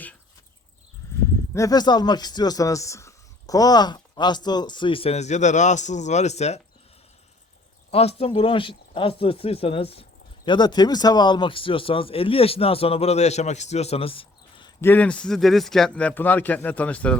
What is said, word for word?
Nefes almak istiyorsanız, koa hastasıysanız ya da rahatsızlığınız var ise, astım bronşit hastasıysanız ya da temiz hava almak istiyorsanız, elli yaşından sonra burada yaşamak istiyorsanız gelin sizi Deniz Kent'le, Pınar Kent'le tanıştıralım.